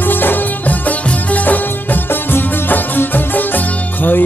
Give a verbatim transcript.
(no speech)